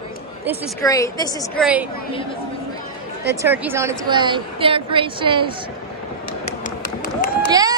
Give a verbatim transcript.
This is great. This is great. The turkey's on its way. There, gracious. Yeah!